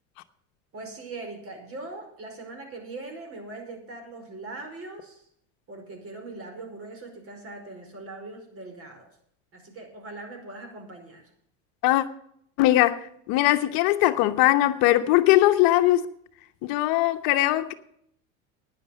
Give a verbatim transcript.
Pues sí, Erika, yo la semana que viene me voy a inyectar los labios porque quiero mis labios gruesos, estoy cansada de tener esos labios delgados. Así que ojalá me puedas acompañar. Ah, amiga, mira, si quieres te acompaño, pero ¿por qué los labios? Yo creo